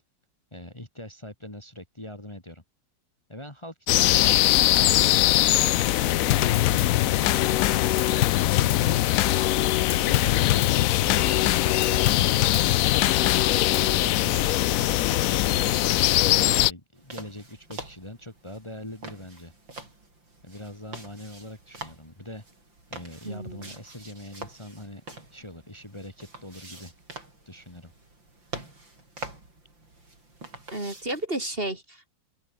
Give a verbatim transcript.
Ee, ihtiyaç sahiplerine sürekli yardım ediyorum. E ben halk gelecek üç beş kişiden çok daha değerlidir bence. Biraz daha manevi olarak düşünüyorum. Bir de e, yardımını esirgemeyen insan hani şey olur, işi bereketli olur gibi düşünürüm. Evet, ya bir de şey,